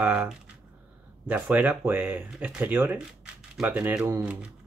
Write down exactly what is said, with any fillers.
de afuera, pues exteriores, va a tener un,